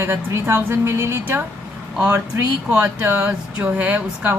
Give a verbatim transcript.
three thousand millilitre और three quarters जो है उसका